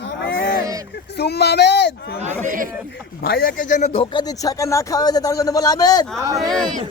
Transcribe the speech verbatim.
সুম্মা আমিন। ভাইয়াকে যেন ধোকা দিয়ে ছাকা না খাওয়া যায় তার জন্য বল আমিন।